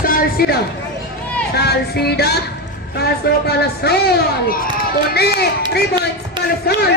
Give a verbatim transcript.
Salsida. Salsida. Pasok Palasol. Connect. Three points Palasol.